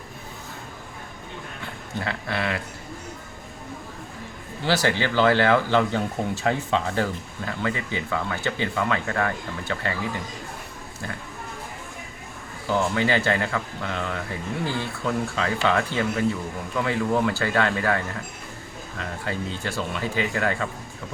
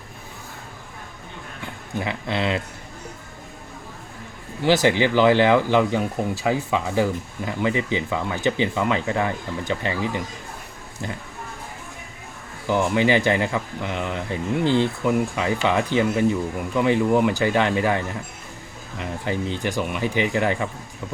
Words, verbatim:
นะฮะเมื่อเสร็จเรียบร้อยแล้วเรายังคงใช้ฝาเดิมนะฮะไม่ได้เปลี่ยนฝาใหม่จะเปลี่ยนฝาใหม่ก็ได้แต่มันจะแพงนิดนึงนะฮะก็ไม่แน่ใจนะครับ เ, เห็นมีคนขายฝาเทียมกันอยู่ผมก็ไม่รู้ว่ามันใช้ได้ไม่ได้นะฮะใครมีจะส่งมาให้เทสก็ได้ครับ